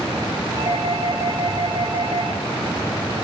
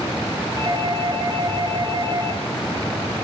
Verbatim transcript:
(no speech)